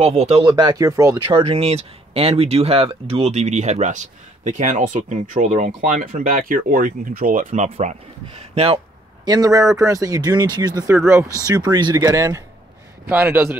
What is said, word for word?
twelve volt outlet back here for all the charging needs, and we do have dual D V D headrests. They can also control their own climate from back here, or you can control it from up front. Now, in the rare occurrence that you do need to use the third row, super easy to get in. Kind of does it